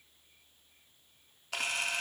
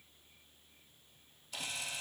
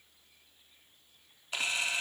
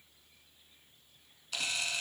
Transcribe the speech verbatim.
(no speech)